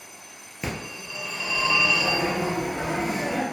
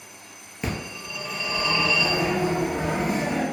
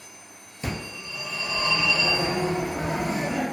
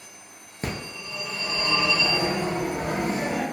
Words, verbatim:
(no speech)